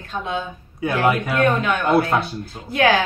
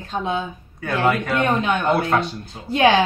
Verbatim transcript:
colour. Yeah, like um, you all know old-fashioned sort of. Yeah.